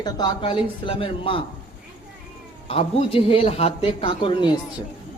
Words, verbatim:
এটা তো আকা আলাইহিস সালামের মা। আবু জেহেল হাতে কাঁকর নিয়ে এসছে।